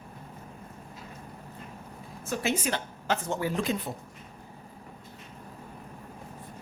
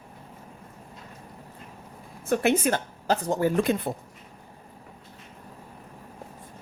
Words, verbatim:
So can you see that? That is what we're looking for.